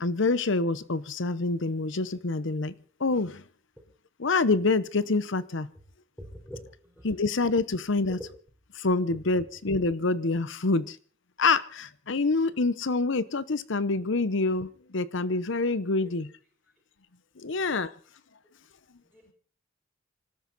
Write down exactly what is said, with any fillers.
I'm very sure he was observing them. He was just looking at them like, oh, why are the birds getting fatter? He decided to find out from the birds where they got their food. Ah, and you know, in some way, tortoise can be greedy. Oh. They can be very greedy. Yeah.